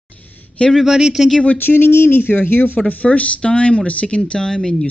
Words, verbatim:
Hey everybody, thank you for tuning in. If you're here for the first time or the second time and you